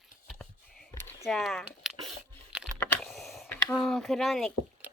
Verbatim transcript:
자, 어, 그러니까